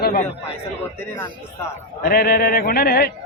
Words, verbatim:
పైసలు కొడితే నేను అనిపిస్తా. అరే రే రే కొనరే